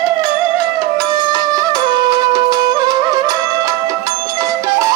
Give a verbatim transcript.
(no speech)